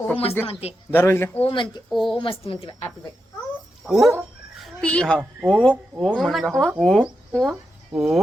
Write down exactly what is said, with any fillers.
ओ मस्त म्हणते दरवेळेला ओ म्हणते ओ मस्त म्हणते आपली बाई ओ पी हा ओ ओ म्हणा ओ ओ ओ